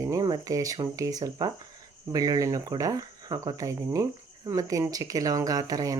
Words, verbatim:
ಮತ್ತು ಶುಂಠಿ ಸ್ವಲ್ಪ ಬೆಳ್ಳುಳ್ಳಿನೂ ಕೂಡ ಹಾಕೋತಾ ಇದ್ದೀನಿ. ಮತ್ತು ಇನ್ನು ಚಕ್ಕೆ ಲವಂಗ ಆ ಥರ ಏನು